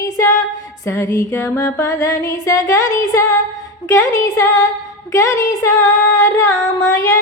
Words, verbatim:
సరిగమ పదని స గరి స గరి స గరి స రామయ